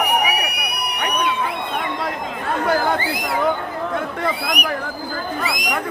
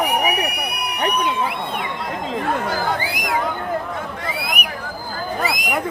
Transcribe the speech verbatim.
రాజు